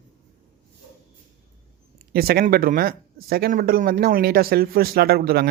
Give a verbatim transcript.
இது second bedroom. Second bedroom பார்த்தீங்கன்னா உங்களுக்கு நீட்டாக செல்ஃபு ஸ்லாட்டாக கொடுத்துருக்காங்க.